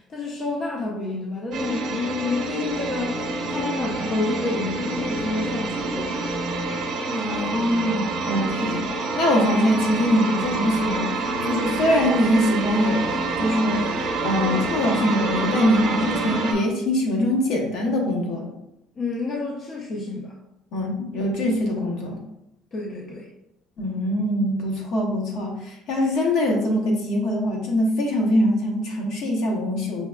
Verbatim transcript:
但是收纳它不一定对吧？但是你你你不一定这个放在哪儿都是对的，不一定是这样子的。哦 ，OK。那我发现其实你还是挺喜欢，就是虽然你也喜欢有就是呃创造性的工作，但你还是挺也挺喜欢这种简单的工作。嗯，应该说秩序性吧。嗯，有秩序的工作。对对对。嗯，不错不错。要是真的有这么个机会的话，真的非常非常想尝试一下维修。